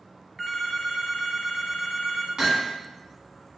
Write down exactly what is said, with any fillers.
(no speech)